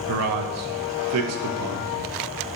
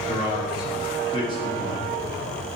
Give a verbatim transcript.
arrives, takes the